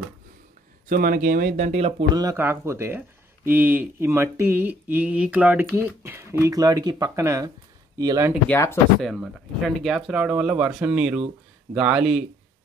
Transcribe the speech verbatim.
So మనకి ఏమైందంటే ఇలా పొడుల్లా కాకపోతే ఈ ఈ మట్టి ఈ ఈ క్లాడ్కి ఈ క్లాడ్కి పక్కన ఇలాంటి గ్యాప్స్ వస్తాయి అన్నమాట. ఇలాంటి గ్యాప్స్ రావడం వల్ల వర్షం నీరు, గాలి